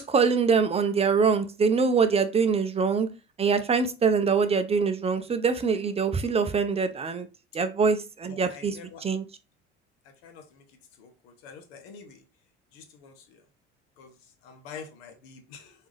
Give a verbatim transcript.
calling them on their wrongs. They know what they are doing is wrong, and you're trying to tell them that what they are doing is wrong. So definitely they'll feel offended, and their voice and But their I face will never, change. I try not to make it too awkward. So I just like, anyway, just two wants to, yeah. Because I'm buying for my babe.